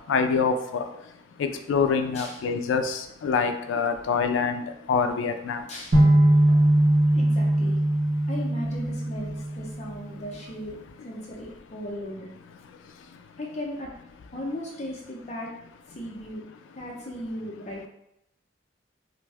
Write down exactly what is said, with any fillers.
idea of uh, exploring uh, places like uh, Thailand or Vietnam. Exactly. I imagine the smells, the sound, the sheer sensory overload. I can uh, almost taste the bad sea view, bad sea you, right?